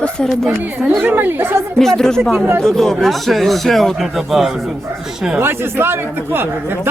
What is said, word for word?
посередині, знаєш, між дружбами. Добре, ще, ще одну добавлю. Ще.